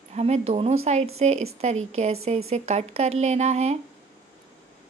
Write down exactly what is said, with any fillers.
हमें दोनों साइड से इस तरीके से इसे कट कर लेना है।